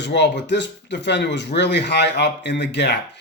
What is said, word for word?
as well, but this defender was really high up in the gap.